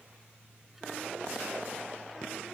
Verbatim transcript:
(no speech)